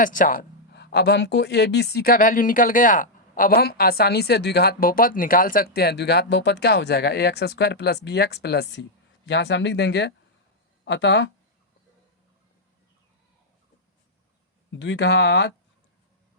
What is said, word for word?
चार। अब हमको ए बी सी का वैल्यू निकल गया। अब हम आसानी से द्विघात बहुपद निकाल सकते हैं। द्विघात बहुपद क्या हो जाएगा, ए x square plus B x plus सी। यहाँ से हम लिख देंगे अतः द्विघात